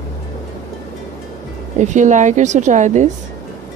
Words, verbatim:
If you like it, so try this.